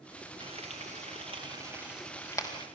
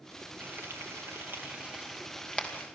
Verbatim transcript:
(no speech)